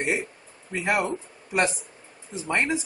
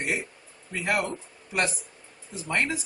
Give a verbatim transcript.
we have plus. This minus